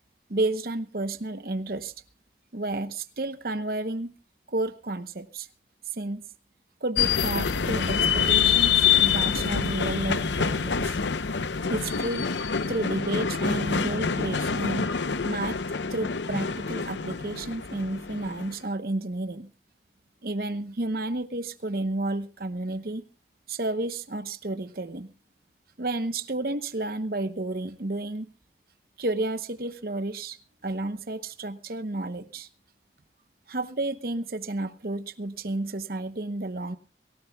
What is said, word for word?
based on personal interest were still conveying core concepts, since could be taught through experience based on real life problems, history through debates and role plays, and math through practical applications in finance or engineering. Even humanities could involve community, service, or storytelling. When students learn by doing, doing curiosity flourishes alongside structured knowledge. How do you think such an approach would change society in the long?